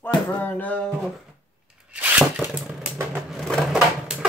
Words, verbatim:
Bye for now.